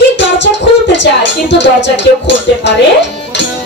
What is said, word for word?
দরজা খুলতে চায়, কিন্তু দরজা কেউ খুলতে পারে